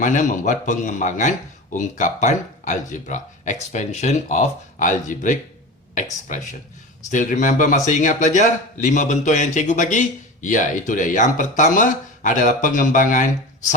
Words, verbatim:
mana membuat pengembangan ungkapan algebra, expansion of algebraic expression. Still remember, masih ingat pelajar lima bentuk yang cikgu bagi? Ya, itu dia. Yang pertama adalah pengembangan